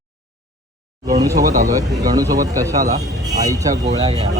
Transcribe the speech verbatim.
गणूसोबत आलो आहे. गणूसोबत कशाला? आईच्या गोळ्या घ्यायला.